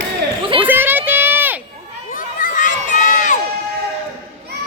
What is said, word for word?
오세훈 화이팅!